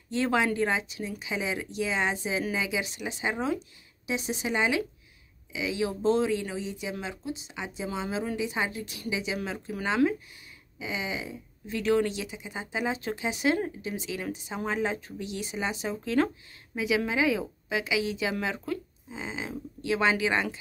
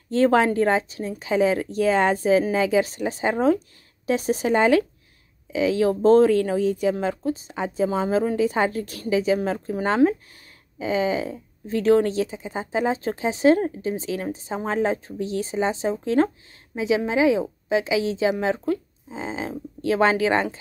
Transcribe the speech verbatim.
የባንዲራችንን ከለር የያዘ ነገር ስለሰራው ደስ ስላለኝ ያው ቦሪ ነው የጀመርኩት አጀማመሩ እንዴት አድርጌ እንደጀመርኩ ምናምን ቪዲዮውን እየተከታተላችሁ ከስር ድምጼንም ተሰማላችሁ ብዬ ስላሰብኩኝ ነው መጀመሪያ ያው በቀይ ጀመርኩኝ የባንዲራን